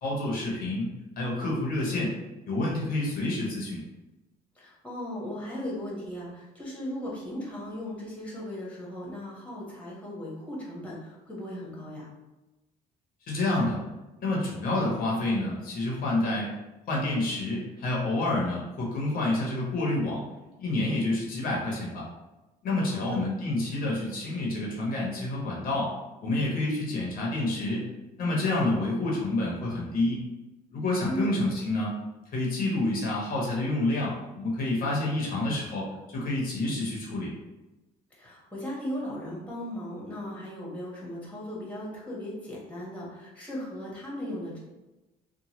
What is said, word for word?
操作视频，还有客服热线，有问题可以随时咨询。哦，我还有一个问题啊，就是如果平常用这些设备的时候，那耗材和维护成本会不会很高呀？是这样的，那么主要的花费呢，其实换代换电池，还有偶尔呢会更换一下这个过滤网，一年也就是几百块钱吧。那么只要我好的，们定期的去清理这个传感器和管道，我们也可以去检查电池，那么这样的维护成本会很低。如果想更省嗯，心呢，可以记录一下耗材的用量，我们可以发现异常的时候就可以及时去处理。我家里有老人帮忙，那还有没有什么操作比较特别简单的，适合他们用的